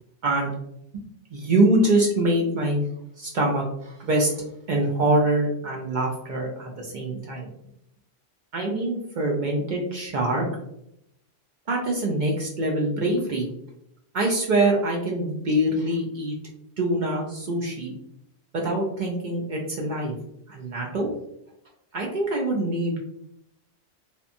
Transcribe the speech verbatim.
and you just made my stomach twist in horror and laughter at the same time. I mean, fermented shark? That is a next level bravery. I swear I can barely eat tuna sushi without thinking it's alive. And natto? I think I would need